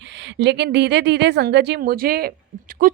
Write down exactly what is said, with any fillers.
लेकिन धीरे धीरे संगत जी मुझे कुछ